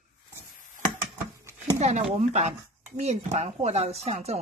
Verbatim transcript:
现在呢，我们把面团和到像这种